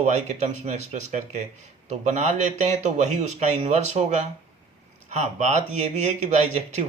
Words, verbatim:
Y के terms में express करके तो बना लेते हैं, तो वही उसका इन्वर्स होगा। हाँ, बात ये भी है कि बाइजेक्टिव